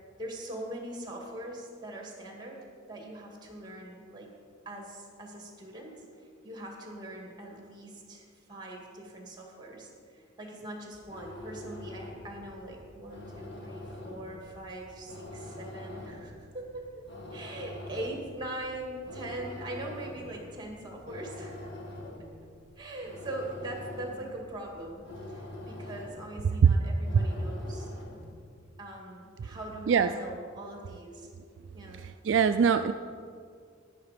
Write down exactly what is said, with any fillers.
There's so many softwares that are standard that you have to learn, like as, as a student, you have to learn at least five different softwares. Like it's not just one. Personally, I, I know like one, two, three, four, five, six, seven, eight, nine, ten. I know maybe like ten softwares. So that's that's like a problem because obviously not everybody knows um, how to yes. handle all of these. Yeah. Yes. No.